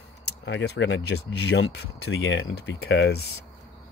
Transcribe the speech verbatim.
I guess we're going to just jump to the end because